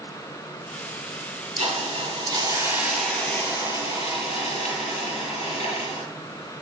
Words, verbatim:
(no speech)